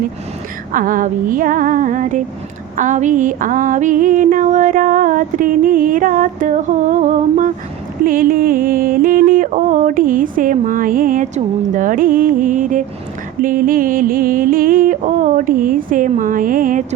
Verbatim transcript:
આવ્યા રે આવી આવી નવરાત્રિની રાત હોમાં લીલી લીલી ઓઢી છે માએ ચૂંદડી રે લીલી લીલી ઓઢી છે માએ